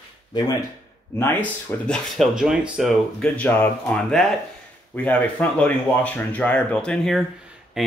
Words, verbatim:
They went nice with the dovetail joint, so good job on that. We have a front-loading washer and dryer built in here.